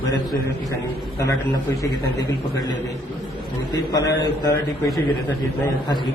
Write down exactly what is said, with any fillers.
बऱ्याच ठिकाणी तलाट्यांना पैसे घेताना देखील पकडले होते आणि तेच मला तलाठी पैसे घेण्यासाठी खासगी